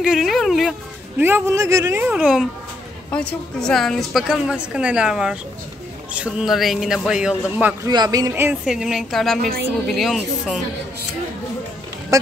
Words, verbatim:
Görünüyorum Rüya. Rüya bunda görünüyorum. Ay çok güzelmiş. Bakalım başka neler var. Şunun rengine bayıldım. Bak Rüya benim en sevdiğim renklerden birisi bu biliyor musun?